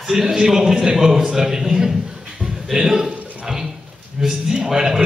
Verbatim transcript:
C'est là que j'ai compris c'était quoi Woodstock. Et là, je me suis dit, ouais, la police